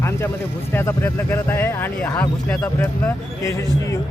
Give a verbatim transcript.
आमच्यामध्ये घुसण्याचा प्रयत्न करत आहे आणि हा घुसण्याचा प्रयत्न यशस्वी